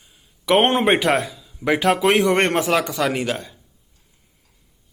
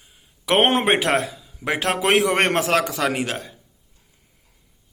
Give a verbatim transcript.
ਕੌਣ ਬੈਠਾ ਹੈ? ਬੈਠਾ ਕੋਈ ਹੋਵੇ, ਮਸਲਾ ਕਿਸਾਨੀ ਦਾ ਹੈ।